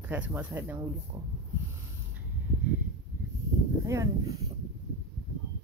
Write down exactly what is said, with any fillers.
kaya sumasakit ng ulo ko. Ayun.